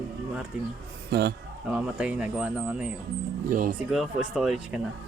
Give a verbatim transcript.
Martin. Ha? Namamatay na, gawa ng ano yun. Yung... Siguro full storage ka na.